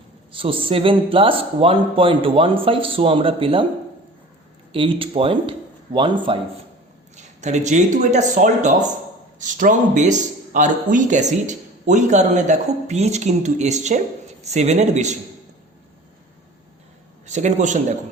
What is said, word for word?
So seven plus one point one five, so আমরা পেলাম eight point one five. তাহলে যেহেতু এটা salt of strong base R week acid, ওই কারণে দেখো পিএইচ কিন্তু এসছে সেভেনের বেশি। সেকেন্ড কোশ্চেন দেখো,